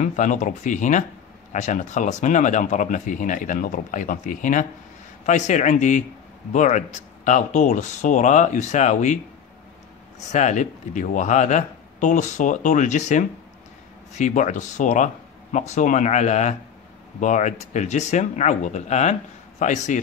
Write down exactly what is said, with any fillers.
فنضرب فيه هنا عشان نتخلص منه، ما دام ضربنا فيه هنا إذا نضرب أيضا فيه هنا، فيصير عندي بعد أو طول الصورة يساوي سالب اللي هو هذا طول الصو... طول الجسم في بعد الصورة مقسوما على بعد الجسم. نعوض الآن فيصير